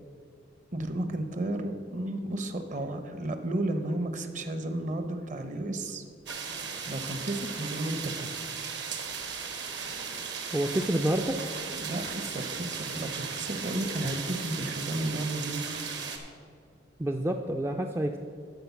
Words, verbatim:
درو ماكنتاير. بص هو لا- لولا ان هو ما كسبش حزام النهارده بتاع اليو اس، لو كان كسب كان زمان انت. هو كسب النهارده؟ لا خسر خسر، لو كان كسب بقول كان هيكسب بالحزام النهارده دي. بالظبط، ده حاسه هيكسب.